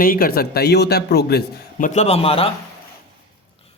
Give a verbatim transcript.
नहीं कर सकता। ये होता है प्रोग्रेस, मतलब हमारा